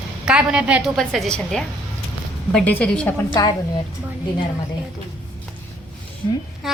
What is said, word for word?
काय बनवूयात भैया, तू पण सजेशन द्या. बर्थडेच्या दिवशी आपण काय बनवूयात डिनरमध्ये?